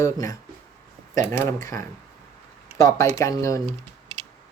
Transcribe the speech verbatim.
เลิกนะแต่น่ารำคาญต่อไปการเงิน